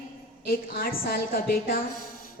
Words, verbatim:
एक आठ साल का बेटा